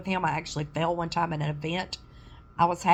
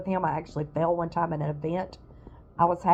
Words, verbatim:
with him. I actually fell one time at an event I was